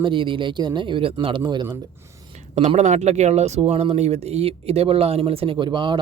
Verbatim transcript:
എന്ന രീതിയിലേക്ക് തന്നെ ഇവർ നടന്നു വരുന്നുണ്ട്. അപ്പോൾ നമ്മുടെ നാട്ടിലൊക്കെയുള്ള സൂ ആണെന്നുണ്ടെങ്കിൽ ഈ ഇതേപോലുള്ള ആനിമൽസിനെയൊക്കെ ഒരുപാട്